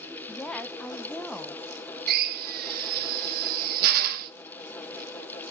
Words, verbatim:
Yes, I will.